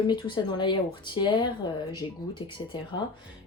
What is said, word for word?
Je mets tout ça dans la yaourtière, euh, j'égoutte, et cetera.